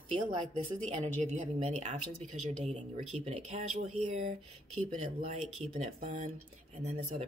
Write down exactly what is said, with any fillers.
feel like this is the energy of you having many options because you're dating. You were keeping it casual here, keeping it light, keeping it fun, and then this other